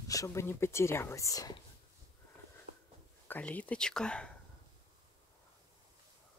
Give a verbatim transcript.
чтобы не потерялась. Калиточка.